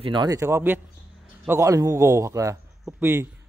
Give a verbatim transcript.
Chỉ nói để cho các bác biết. Bác gõ lên Google hoặc là Shopee